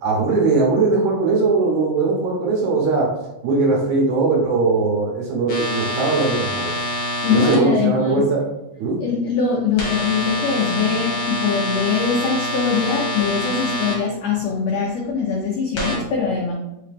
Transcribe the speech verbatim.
Aburrete, aburrete de jugar con eso, no, no podemos jugar con eso. O sea, muy Guerra Fría y todo, pero eso no, no estaba en la. No sé cómo se llama la vuelta. El- Lo, lo terrible que es ver y poder leer esa historia, leer esas historias, asombrarse con esas decisiones, pero además